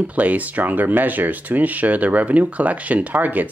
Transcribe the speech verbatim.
in place stronger measures to ensure the revenue collection targets